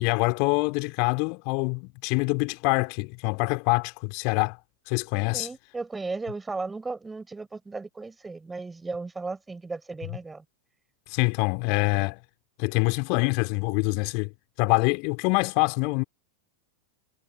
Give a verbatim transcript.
E agora estou dedicado ao time do Beach Park, que é um parque aquático do Ceará. Vocês conhecem? Sim, eu conheço, já ouvi falar, nunca não tive a oportunidade de conhecer, mas já ouvi falar sim, que deve ser bem legal. Sim, então, é, ele tem muitas influências envolvidas nesse trabalho. E o que eu mais faço mesmo